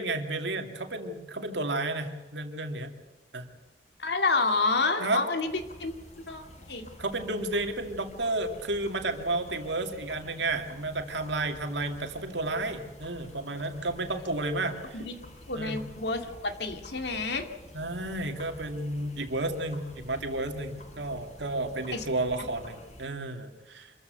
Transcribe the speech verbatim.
ไงเบลเลียนเขาเป็นเขาเป็นตัวร้ายนะเรื่องเรื่องเนี้ยนะอ๋อเหรออ๋อวันนี้เป็นเขาเป็นดูมส์เดย์นี่เป็นด็อกเตอร์คือมาจากมัลติเวิร์สอีกอันหนึ่งอ่ะมาจากไทม์ไลน์ไทม์ไลน์แต่เขาเป็นตัวร้ายเออประมาณนั้นก็ไม่ต้องกลัวอะไรมากอยู่ในเวิร์สปกติใช่ไหมใช่ก็เป็นอีกเวิร์สหนึ่งอีกมัลติเวิร์สหนึ่งก็ก็เป็นอีกตัวละครหนึ่งเออ